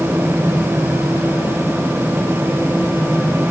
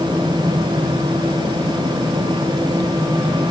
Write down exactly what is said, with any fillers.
(no speech)